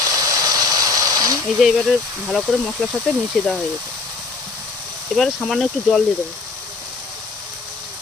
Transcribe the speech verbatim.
এই যে এবারে ভালো করে মশলার সাথে মিশিয়ে দেওয়া হয়ে গেছে। এবারে সামান্য একটু জল দিয়ে দেবো।